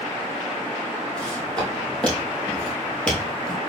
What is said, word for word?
(no speech)